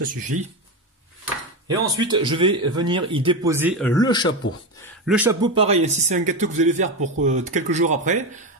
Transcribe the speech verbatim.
Ça suffit. Et ensuite, je vais venir y déposer le chapeau. Le chapeau, pareil, si c'est un gâteau que vous allez faire pour quelques jours après,